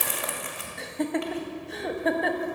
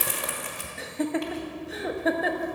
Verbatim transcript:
(no speech)